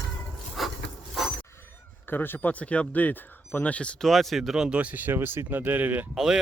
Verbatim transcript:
Коротше, пацаки, апдейт по нашій ситуації. Дрон досі ще висить на дереві. Але